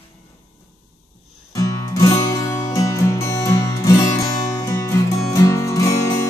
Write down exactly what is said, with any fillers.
(no speech)